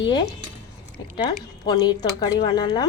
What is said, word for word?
দিয়ে একটা পনির তরকারি বানালাম।